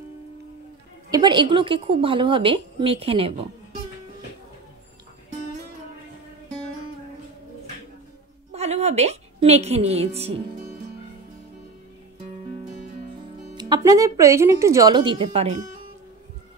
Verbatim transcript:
এবার এগুলোকে খুব ভালোভাবে মেখে নেব। ভালোভাবে মেখে নিয়েছি। আপনাদের প্রয়োজন একটু জলও দিতে পারেন।